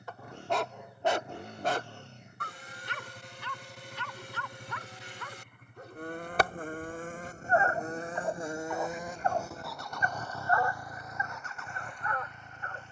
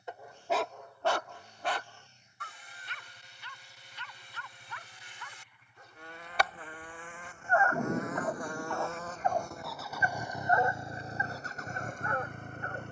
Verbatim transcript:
(no speech)